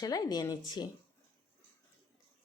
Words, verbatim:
সেলাই দিয়ে নিচ্ছি।